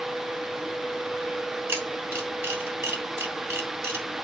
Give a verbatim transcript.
(no speech)